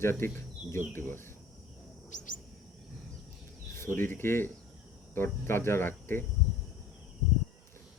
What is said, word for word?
আন্তর্জাতিক যোগ দিবস। শরীরকে তরতাজা রাখতে